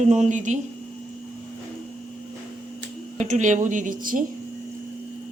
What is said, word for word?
নুন দিয়ে দিই, একটু লেবু দিয়ে দিচ্ছি।